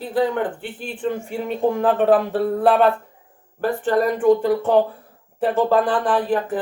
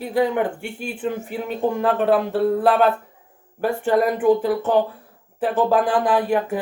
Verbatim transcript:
Gamer, w dzisiejszym filmiku nagram dla was bez challenge'u tylko tego banana, jak